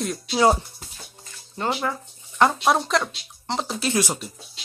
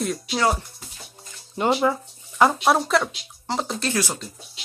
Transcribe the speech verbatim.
You know, you know what, bro? I don't, I don't care. I'm about to give you something.